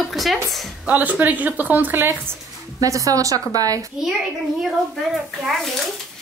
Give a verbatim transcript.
Opgezet. Alle spulletjes op de grond gelegd. Met de vuilniszak erbij. Hier, ik ben hier ook bijna klaar mee.